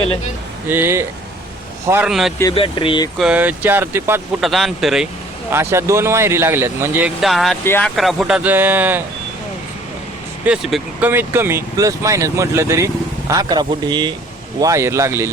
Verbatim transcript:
हे हॉर्न ते बॅटरी एक चार ते पाच फुटाचं अंतर आहे. अशा दोन वायरी लागल्यात म्हणजे एक दहा ते अकरा फुटाचं स्पेसिफिक कमीत कमी प्लस मायनस म्हटलं तरी अकरा फूट ही वायर लागलेली.